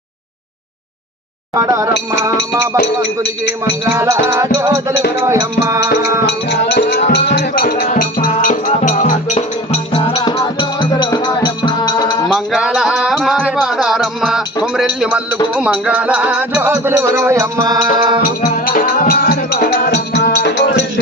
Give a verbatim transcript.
ఆడారమ్మ మా భగవంతునికి మంగళ జ్యోతులు గురవయమ్మ మంగళ మాని పాడారమ్మ కుమ్రెల్లి మల్లుకు మంగళ జ్యోతులు గురవయమ్మ